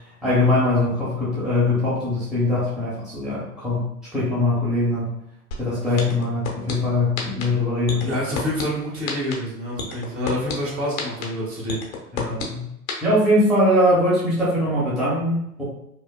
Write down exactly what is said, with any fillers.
allgemein mal so im Kopf gep äh, gepoppt und deswegen dachte ich mir einfach so, ja komm, sprich mal mal einen Kollegen an, der das gleiche mal auf jeden Fall mit mir drüber reden. Ja, ist auf jeden Fall eine gute Idee gewesen, ja. Hat auf jeden Fall Spaß gemacht, darüber zu reden. Ja, ja auf jeden Fall äh, wollte ich mich dafür nochmal bedanken.